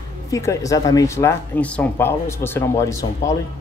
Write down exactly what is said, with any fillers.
Fica exatamente lá em São Paulo. Se você não mora em São Paulo,